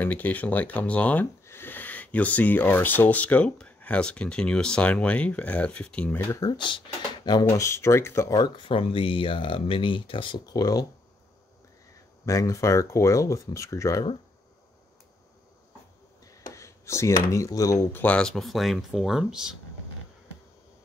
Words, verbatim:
indication light comes on. You'll see our oscilloscope has a continuous sine wave at fifteen megahertz. Now I'm going to strike the arc from the uh, mini Tesla coil magnifier coil with a screwdriver. See a neat little plasma flame forms.